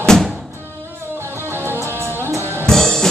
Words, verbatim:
(no speech)